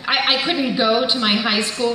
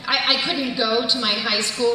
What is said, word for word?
I, I couldn't go to my high school